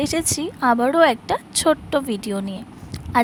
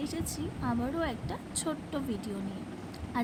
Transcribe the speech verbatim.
এসেছি আবারও একটা ছোট্ট ভিডিও নিয়ে।